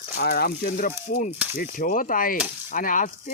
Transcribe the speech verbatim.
रामचंद्र पून हे ठेवत आहे आणि आज ते